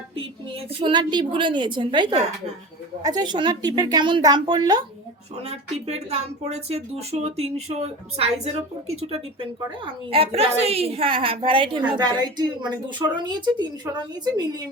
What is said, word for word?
টিপ নিয়েছি, সোনার টিপগুলো নিয়েছেন তাই তো? আচ্ছা সোনার টিপের কেমন দাম পড়লো? সোনার টিপের দাম পড়েছে দুশো তিনশো, সাইজের উপর কিছুটা ডিপেন্ড করে। আমি হ্যাঁ হ্যাঁ ভ্যারাইটির ভ্যারাইটি মানে দুশোরও নিয়েছি, তিনশোরও নিয়েছি, মিলিয়ে